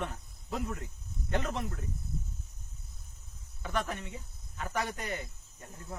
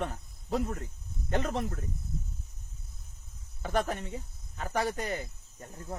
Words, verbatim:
ಬಂದ್ಬಿಡ್ರಿ, ಎಲ್ಲರೂ ಬಂದ್ಬಿಡ್ರಿ. ಅರ್ಥ ಆಯ್ತಾ ನಿಮಗೆ? ಅರ್ಥ ಆಗುತ್ತೆ ಎಲ್ರಿಗೂ.